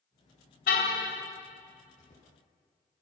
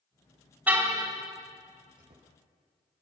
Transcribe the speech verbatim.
(no speech)